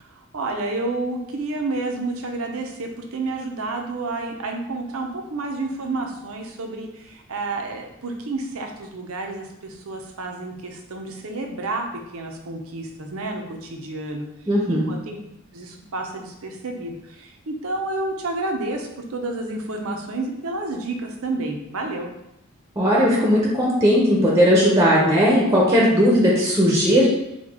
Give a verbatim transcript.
Olha, eu queria mesmo te agradecer por ter me ajudado a, en- a encontrar um pouco mais de informações sobre eh, por que em certos lugares as pessoas fazem questão de celebrar pequenas conquistas, né, no cotidiano, enquanto em outros isso passa despercebido. Então, eu te agradeço por todas as informações e pelas dicas também. Valeu! Olha, eu fico muito contente em poder ajudar, né? E qualquer dúvida que surgir,